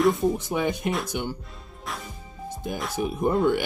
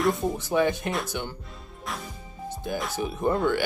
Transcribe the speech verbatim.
beautiful slash handsome. Stack. So whoever